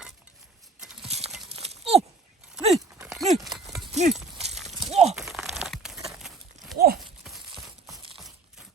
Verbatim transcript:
โอ้นี่นี่นี่โอ้โอ้